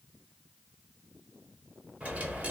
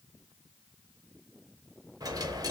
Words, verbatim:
(no speech)